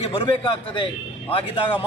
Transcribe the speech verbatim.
ಬರಬೇಕಾಗ್ತದೆ. ಆಗಿದ್ದಾಗ